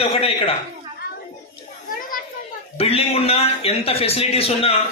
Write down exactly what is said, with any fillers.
ఒకటే ఇక్కడ బిల్డింగ్ ఉన్నా ఎంత ఫెసిలిటీస్ ఉన్నా